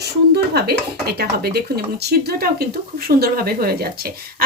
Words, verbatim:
সুন্দরভাবে এটা হবে দেখুন, এবং ছিদ্রটাও কিন্তু খুব সুন্দরভাবে হয়ে যাচ্ছে।